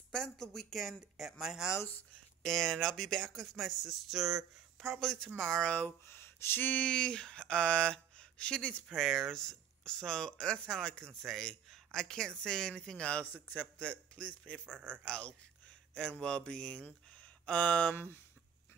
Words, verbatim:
spend the weekend at my house, and I'll be back with my sister probably tomorrow. She, uh, she needs prayers, so that's all I can say. I can't say anything else except that please pray for her health and well-being. Um,